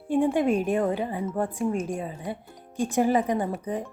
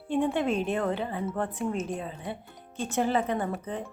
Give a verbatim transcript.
ഇന്നത്തെ വീഡിയോ ഒരു unboxing video ആണ്. കിച്ചണിലൊക്കെ നമുക്ക്